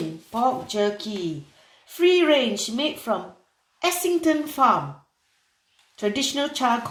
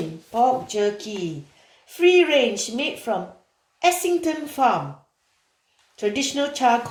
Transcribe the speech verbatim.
pork jerky, free range, made from Essington Farm, traditional charcoal